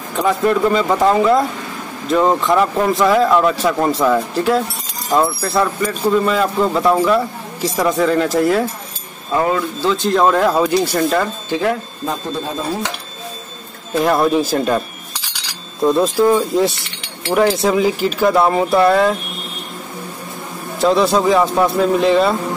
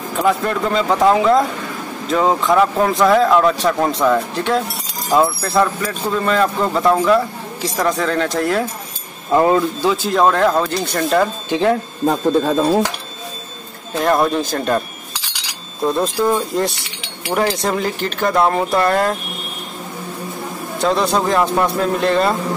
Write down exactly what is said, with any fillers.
Class period को मैं बताऊंगा जो खराब कौन सा है और अच्छा कौन सा है, ठीक है। और प्रेशर प्लेट को भी मैं आपको बताऊंगा किस तरह से रहना चाहिए। और दो चीज़ और है, हाउसिंग सेंटर, ठीक है, मैं आपको दिखाता हूँ। यह है हाउसिंग सेंटर। तो दोस्तों ये पूरा असेंबली किट का दाम होता है चौदह सौ के आसपास में मिलेगा।